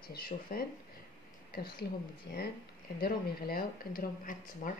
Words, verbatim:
الشوفان كنغسلهم مزيان كنديرهم يغلاو كنديرهم مع التمر